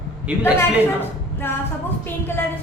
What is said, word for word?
He will explain. Ssuppose painkiller is